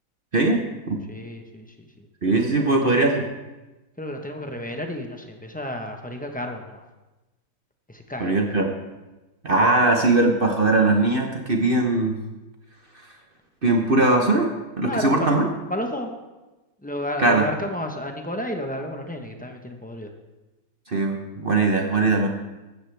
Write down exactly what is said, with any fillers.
¿Sí? Sí, sí, sí, sí. Sí, sí, pues podría ser. Creo que los tenemos que revelar y no sé, empezar a fabricar carbón, ¿no? Que se cague. Podría ser. Ah, sí, ver para joder a las niñas estas que piden, piden pura basura, los que se Claro, portan mal. para los dos. Lo, gar- lo Claro, garcamos a, a Nicolás y lo garcamos a los nenes, que también tienen podrido. sí, buena idea, buena idea.